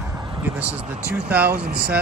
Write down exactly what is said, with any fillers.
Again, this is the two thousand seven